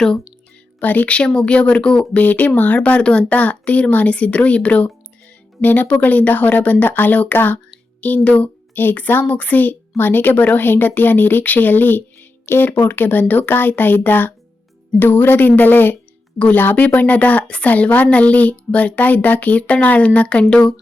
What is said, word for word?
Doctor. ಪರೀಕ್ಷೆ ಮುಗಿಯೋವರೆಗೂ ಭೇಟಿ ಮಾಡಬಾರ್ದು ಅಂತ ತೀರ್ಮಾನಿಸಿದ್ರು ಇಬ್ರು. ನೆನಪುಗಳಿಂದ ಹೊರಬಂದ ಅಲೋಕ ಇಂದು ಎಕ್ಸಾಮ್ ಮುಗಿಸಿ ಮನೆಗೆ ಬರೋ ಹೆಂಡತಿಯ ನಿರೀಕ್ಷೆಯಲ್ಲಿ ಏರ್ಪೋರ್ಟ್ಗೆ ಬಂದು ಕಾಯ್ತಾ ಇದ್ದ. ದೂರದಿಂದಲೇ ಗುಲಾಬಿ ಬಣ್ಣದ ಸಲ್ವಾರ್ನಲ್ಲಿ ಬರ್ತಾ ಇದ್ದ ಕೀರ್ತನಾಳನ್ನ ಕಂಡು